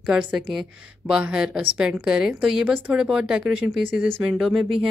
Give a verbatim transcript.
कर सकें, बाहर स्पेंड करें। तो ये बस थोड़े बहुत डेकोरेशन पीसेस इस विंडो में भी हैं।